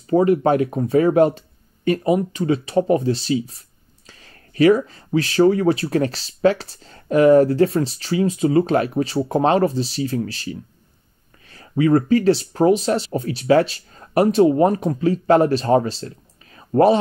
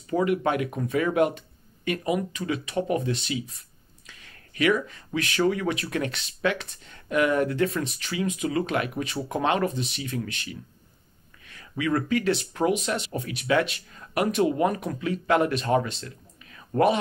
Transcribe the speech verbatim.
transported by the conveyor belt in, onto the top of the sieve. Here we show you what you can expect uh, the different streams to look like, which will come out of the sieving machine. We repeat this process of each batch until one complete pallet is harvested. While